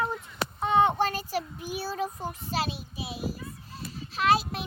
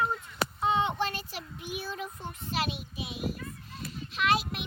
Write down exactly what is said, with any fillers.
Uh, when it's a beautiful sunny day. Hi, my